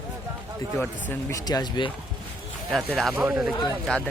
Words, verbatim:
দেখতে পাচ্ছেন বৃষ্টি আসবে, রাতের আবহাওয়াটা দেখতে চাঁদ